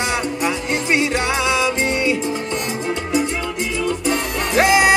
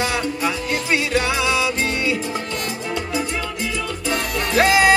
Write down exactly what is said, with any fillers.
a inspirarme.